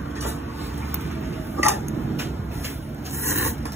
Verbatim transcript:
(no speech)